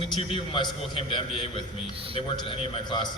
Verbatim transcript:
Only two people from my school came to M B A with me, and they weren't in any of my classes.